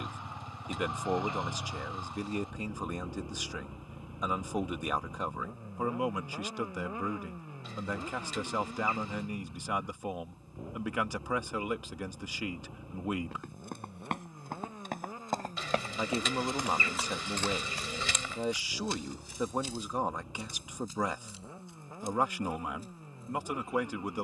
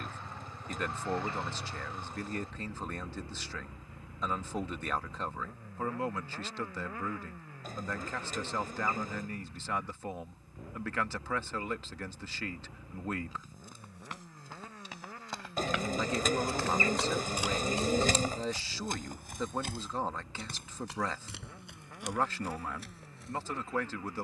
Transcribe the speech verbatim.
He bent forward on his chair as Villiers painfully undid the string and unfolded the outer covering. For a moment she stood there brooding, and then cast herself down on her knees beside the form and began to press her lips against the sheet and weep. I gave him a little nod and sent him away. I assure you that when he was gone I gasped for breath. A rational man, not unacquainted with the